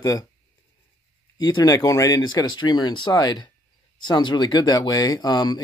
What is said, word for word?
the Ethernet going right in. It's got a streamer inside. Sounds really good that way. Um,